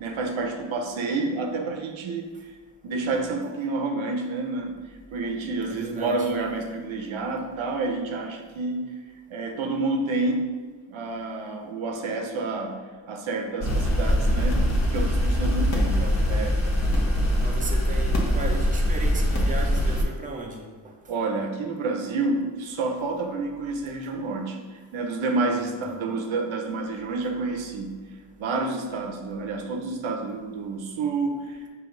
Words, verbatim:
né, faz parte do passeio, até pra gente deixar de ser um pouquinho arrogante, né? Porque a gente às vezes mora num lugar mais privilegiado e tal, e a gente acha que é, todo mundo tem ah, o acesso a, a certas facilidades, né, que outras pessoas não têm. Né? É. Mas você tem uma experiência de viagem, você foi para onde? Olha, aqui no Brasil só falta para mim conhecer a região norte. Né? Dos demais estados, das demais regiões já conheci vários estados, aliás, todos os estados do, do sul,